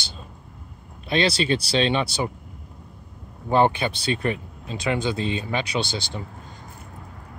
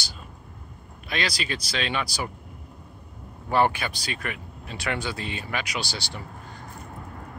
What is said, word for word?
I guess you could say, not so well kept secret in terms of the metro system.